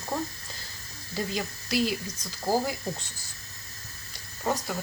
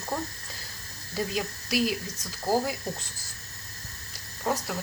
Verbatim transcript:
дев'ять відсотків уксус. Просто